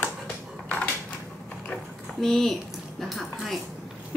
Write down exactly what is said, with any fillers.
นี่นะคะให้